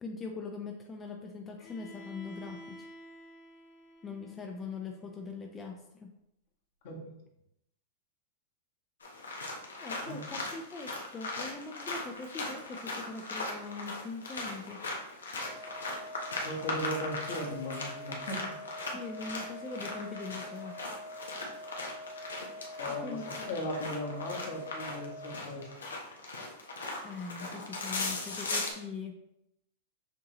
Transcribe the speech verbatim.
Quindi io quello che metterò nella presentazione saranno grafici. Non mi servono le foto delle piastre. Capito. Ecco, ho fatto il testo, l'abbiamo tirato così perché si fa per l'incendio. Non come una canzone, ma... Sì, non facevo dei tempi di liceo. È la prima volta che mi sono fatto. Eh, questi sono così.